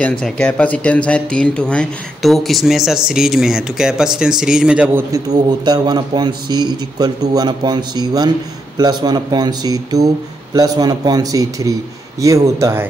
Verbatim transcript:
Capacitance है capacitance है तीन टू हैं तो किस में सर सीरीज में है। तो कैपेसिटेंस सीरीज में जब होते तो वो होता है one upon C is equal to one upon C one plus one upon C two plus one upon C three ये होता है।